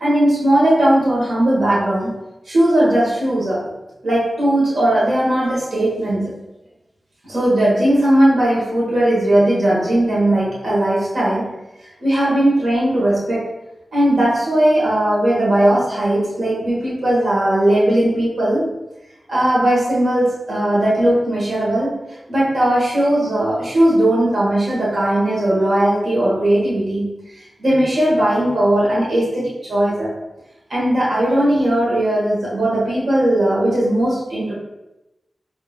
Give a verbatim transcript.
And in smaller towns or humble background, shoes are just shoes, uh, like tools, or they are not the statements. So, judging someone by a footwear is really judging them like a lifestyle we have been trained to respect, and that's why uh, where the bias hides. Like we people uh, labeling people uh, by symbols uh, that look measurable, but uh, shows uh, shoes don't uh, measure the kindness or loyalty or creativity. They measure buying power and aesthetic choice. And the irony here is about the people uh, which is most into